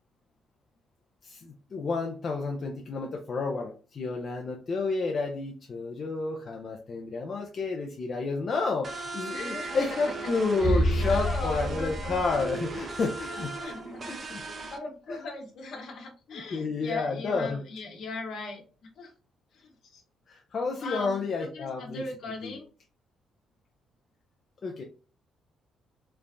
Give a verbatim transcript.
One thousand twenty kilómetros por hora. Si Hola no te hubiera dicho yo, jamás tendríamos que decir adiós. No! I have to shop for another car. Of course. Yeah, yeah, you no. have, yeah, you are right. How's the Um, only I I'm gonna have stop the basically? recording. Okay.